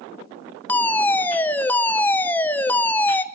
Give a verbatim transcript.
(no speech)